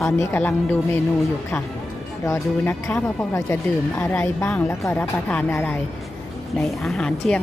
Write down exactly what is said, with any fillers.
ตอนนี้กำลังดูเมนูอยู่ค่ะรอดูนะคะว่าพวกเราจะดื่มอะไรบ้างแล้วก็รับประทานอะไรในอาหารเที่ยง